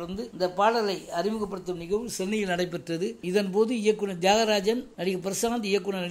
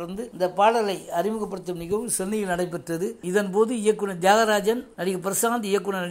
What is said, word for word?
தொடர்ந்து இந்த பாடலை அறிமுகப்படுத்தும் நிகழ்வு சென்னையில் நடைபெற்றது. இதன் போது இயக்குனர் தியாகராஜன், நடிகர் பிரசாந்த், இயக்குனர்